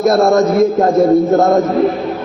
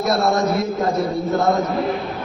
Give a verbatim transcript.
क्या नाराजगी है, क्या जमीन की नाराजगी है।